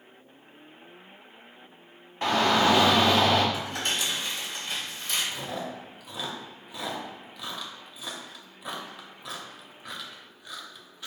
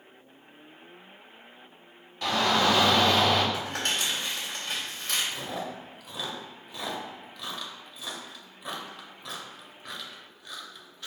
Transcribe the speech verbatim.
(no speech)